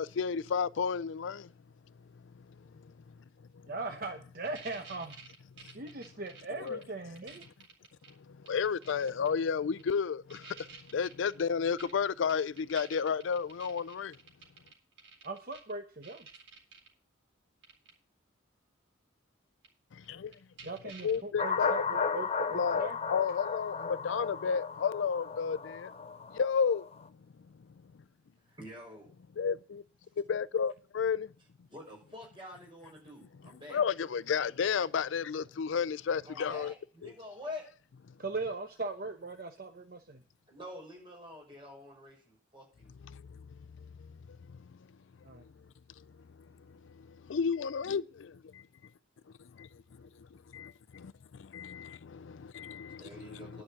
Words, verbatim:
C eighty-five pulling in line. God damn. You just did everything, nigga. Everything. Oh yeah, we good. that, that's down there converter car if you got that right there. We don't want to race. I'm foot brake for them. Y'all can do foot brakes. Oh, hello, Madonna back. Hello, uh, Dan. Yo. Yo. That bitch back up running. What the fuck y'all nigga want to do? I'm back. I don't give a goddamn about that little two hundred shots you got on. Nigga, what? Khalil, I'm stopped work, bro. I gotta stop work myself. No, leave me alone, dude. I don't want to race you. Fuck you. Alright. Who you want to race?